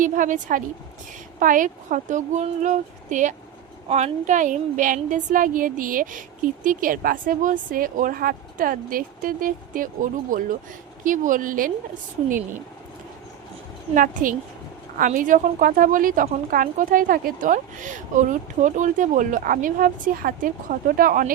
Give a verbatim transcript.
কিভাবে ছাড়ি। পায়ের ক্ষতগুলোতে অন টাইম ব্যান্ডেজ লাগিয়ে দিয়ে কৃতিকের পাশে বসে ওর হাতটা দেখতে দেখতে অরু বলল, কি বললেন শুনিনি। নাথিং। আমি যখন কথা বলি তখন কান কোথায় থাকে তোর? অরুর ঠোঁট উল্টে বলল, আমি ভাবছি হাতের ক্ষতটা অনেক